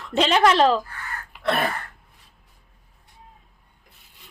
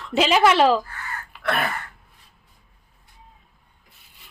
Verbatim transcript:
ঢেলে ফেলো।